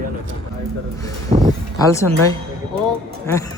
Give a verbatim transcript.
હાલશે ને ભાઈ?